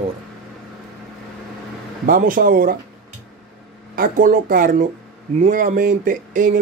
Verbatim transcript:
ahora. Vamos ahora a colocarlo nuevamente en el